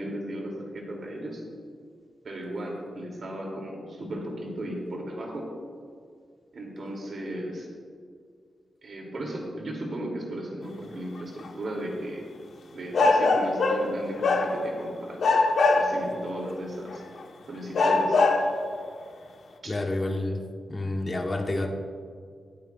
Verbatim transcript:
Yo les dio las tarjetas a ellos, pero igual les daba como súper poquito y por debajo. Entonces, eh, por eso, yo supongo que es por eso, ¿no? Porque la infraestructura de que de hacer no es tan grande como para recibir todas esas solicitudes. Claro, igual, mm, y aparte,